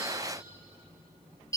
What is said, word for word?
(no speech)